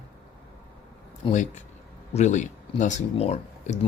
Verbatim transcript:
Like, really, nothing more. It